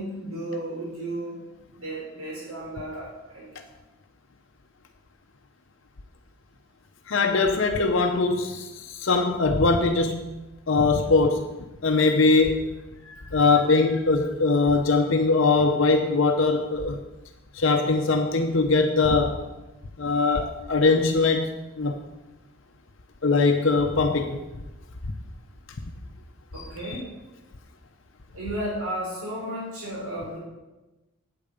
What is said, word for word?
Do would you then based on the right? I definitely want to some advantages uh, sports, uh, maybe uh, being uh, uh, jumping or white water uh, shafting, something to get the uh, adrenaline uh, like uh, pumping. Okay, you have uh, so much uh,